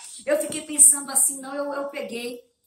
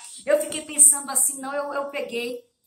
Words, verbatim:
Eu fiquei pensando assim, não, eu, eu peguei